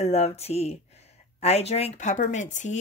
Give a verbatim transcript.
I love tea. I drank peppermint tea